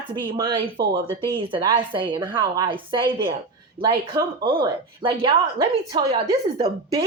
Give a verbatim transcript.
to be mindful of the things that I say and how I say them. Like, come on. Like, y'all, let me tell y'all, this is the big